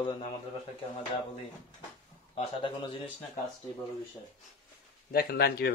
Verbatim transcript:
আমাদের ভাষায় আমরা যা বলি, ভাষাটা কোনো জিনিস না, কাজটাই বড় বিষয়। দেখেন লাইন কিভাবে